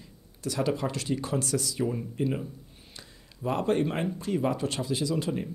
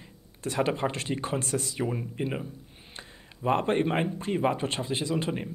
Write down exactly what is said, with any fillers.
Das hatte praktisch die Konzession inne. War aber eben ein privatwirtschaftliches Unternehmen.